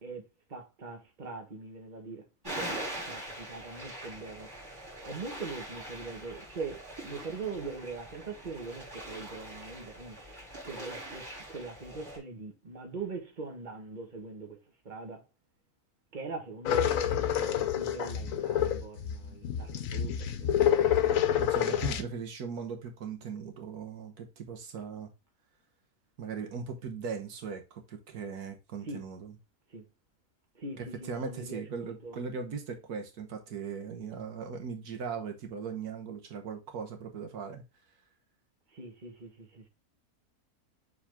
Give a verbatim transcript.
è fatta a strati, mi viene da dire. È capitata molto bene. È molto bello, mi è capitato, cioè mi è capitato di avere la sensazione di comunque quella, quella sensazione di ma dove sto andando seguendo questa strada? Che era secondo me tu preferisci un mondo più contenuto, che ti possa magari un po' più denso, ecco, più che contenuto. Sì, sì, che sì, effettivamente sì, quello, quello che ho visto è questo, infatti eh, mi giravo e tipo ad ogni angolo c'era qualcosa proprio da fare. Sì, sì, sì, sì, sì.